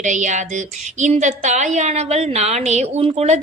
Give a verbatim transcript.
கிடையாது. இந்த தாயானவள் நானே உன் குலதெய்வ